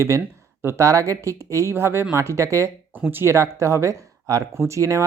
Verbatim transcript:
দেবেন। তো তার আগে ঠিক এইভাবে মাটিটাকে খুঁচিয়ে রাখতে হবে, আর খুঁচিয়ে নেওয়া